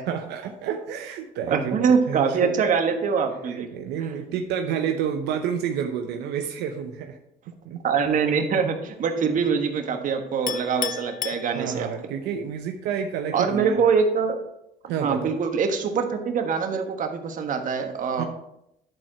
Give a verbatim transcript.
Thank you भैया, thank काफी you. अच्छा गा लेते हो आप म्यूजिक। नहीं नहीं, ठीक ठाक गा ले तो बाथरूम सिंगर बोलते हैं ना, वैसे हूँ मैं। हाँ, नहीं नहीं बट फिर भी म्यूजिक में काफी आपको लगाव ऐसा लगता है गाने हाँ से हाँ, आपके। क्योंकि म्यूजिक का एक अलग ही और मेरे दुनिया को है। एक, हाँ हाँ बताओ। बिल्कुल, एक सुपर थर्टी का गाना मेरे को काफी पसंद आता है। अ,